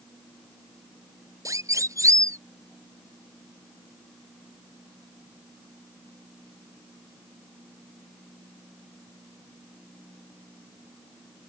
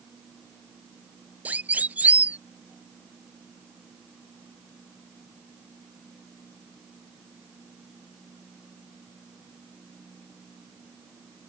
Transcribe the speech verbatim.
(no speech)